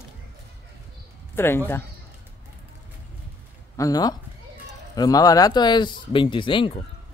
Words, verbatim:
treinta. ¿Ah, no? Lo más barato es veinticinco.